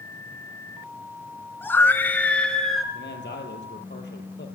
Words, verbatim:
The man's eyelids were partially closed.